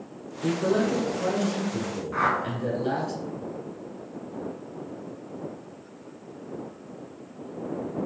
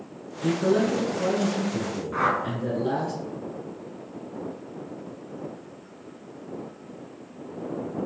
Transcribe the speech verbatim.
He collected quite a handful, and at last